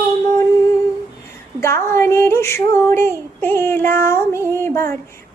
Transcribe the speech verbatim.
মন গানের সুরে পেলাম এবার